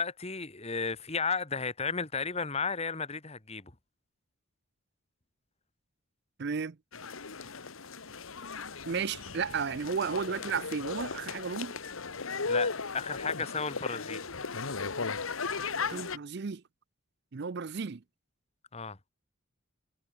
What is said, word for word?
دلوقتي آه، في عقد هيتعمل تقريبا معاه، ريال مدريد هتجيبه. تمام. ماشي، لا يعني هو هو دلوقتي بيلعب فين؟ روما اخر حاجه روما. لا، اخر حاجه سوى البرازيل. برازيلي؟ يعني هو برازيلي؟ اه.